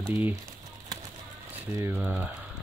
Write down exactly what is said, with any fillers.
to uh,